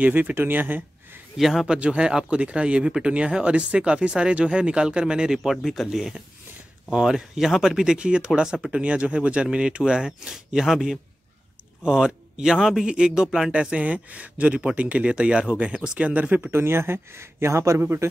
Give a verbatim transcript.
ये भी पिटूनिया है। यहाँ पर जो है आपको दिख रहा है ये भी पिटूनिया है और इससे काफ़ी सारे जो है निकाल कर मैंने रिपोर्ट भी कर लिए हैं। और यहाँ पर भी देखिए ये थोड़ा सा पिटूनिया जो है वो जर्मिनेट हुआ है यहाँ भी, और यहाँ भी एक दो प्लांट ऐसे हैं जो रिपोर्टिंग के लिए तैयार हो गए हैं। उसके अंदर भी पिटूनिया है, यहाँ पर भी पिटू